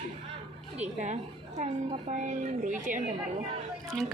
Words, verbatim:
Hindi ka? Saan ka pa yung Luigi ang damo?